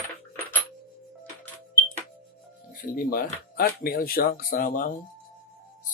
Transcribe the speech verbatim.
Lima. At meron siyang kasamang